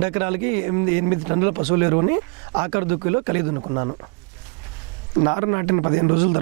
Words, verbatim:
ఎకరాలకి ఎనిమిది ఎనిమిది టన్నుల పశువుల ఎరువుని ఆఖరి దుక్కిలో కలిగి దున్నుకున్నాను. నారు నాటిన పదిహేను రోజుల